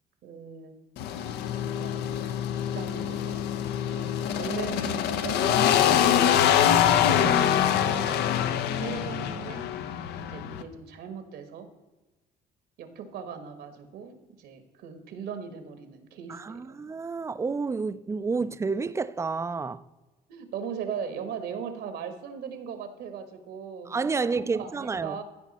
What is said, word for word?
이게 좀 잘못돼서 역효과가 나가지고 이제 그 빌런이 돼버리는 케이스예요. 아, 오, 요- 오, 재밌겠다. 너무 제가 영화 내용을 다 말씀드린 것 같아가지고 아니, 아니, 스포가 괜찮아요. 아닐까?